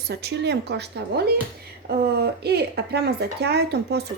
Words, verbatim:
sa čilijem ko šta voli. I prema za tjajtom posut